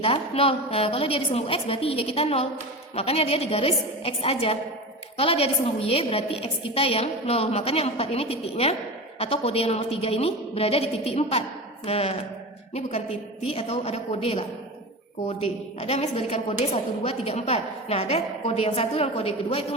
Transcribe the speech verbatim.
kita nol. Nah, kalau dia disumbu X berarti Y kita nol. Makanya dia digaris X aja. Kalau dia disumbu Y berarti X kita yang nol. Makanya empat ini titiknya atau kode yang nomor tiga ini berada di titik empat. Nah, ini bukan titik atau ada kode lah. Kode. Ada Miss berikan kode satu, dua, tiga, empat. Nah, ada kode yang satu dan kode kedua itu